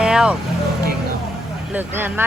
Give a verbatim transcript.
แล้วเลิกงานมา